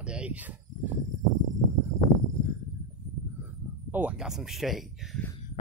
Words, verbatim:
days. Oh, I got some shade.